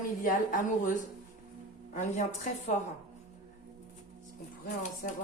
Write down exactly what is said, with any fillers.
familiale, amoureuse, un lien très fort. On pourrait en savoir